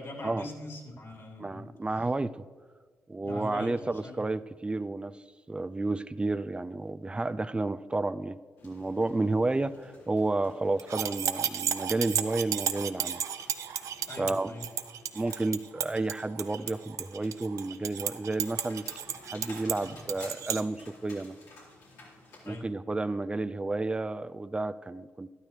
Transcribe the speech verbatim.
ده مع اه بيزنس مع مع مع هوايته، مع وعليه هوايته سبسكرايب بالظبط. كتير وناس فيوز كتير يعني، وبيحقق دخل محترم يعني. الموضوع من هواية، هو خلاص خد من مجال الهواية لمجال العمل. ايوه ايوه. فممكن أي حد برضه ياخد بهوايته من مجال الهواية، زي مثلا حد بيلعب آه، آلة موسيقية مثلا، ممكن ايوه ياخدها من مجال الهواية. وده كان كنت